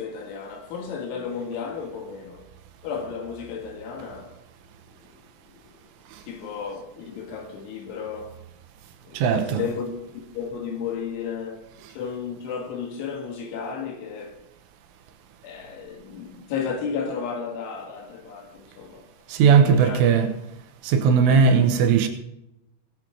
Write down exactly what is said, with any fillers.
italiana, forse a livello mondiale un po' meno, però per la musica italiana tipo Il canto libero, certo. il, tempo, il tempo di morire, c'è, un, c'è una produzione musicale che eh, fai fatica a trovarla da, da altre parti, insomma. Sì, anche perché secondo me inserisci